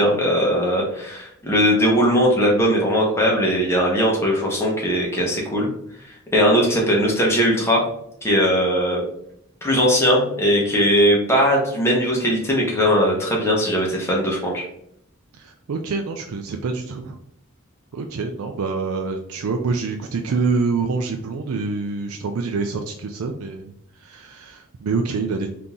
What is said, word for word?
Euh, le déroulement de l'album est vraiment incroyable et il y a un lien entre les chansons qui est, qui est assez cool. Et un autre qui s'appelle Nostalgia Ultra, qui est euh, plus ancien et qui est pas du même niveau de qualité, mais qui est quand même euh, très bien si jamais t'es fan de Franck. Ok, non, je connaissais pas du tout. Ok, non, bah, tu vois, moi j'ai écouté que Orange et Blonde et j'étais en mode il avait sorti que ça, mais, mais ok, il a des